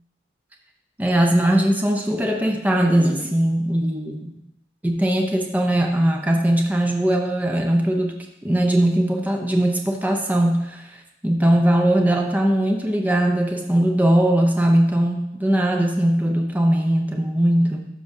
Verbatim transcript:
É, as margens são super apertadas, assim, e, e tem a questão, né, a castanha de caju, ela, ela é um produto que, né, de muita importa, de muita exportação, então o valor dela tá muito ligado à questão do dólar, sabe? Então, do nada, assim, o produto aumenta muito.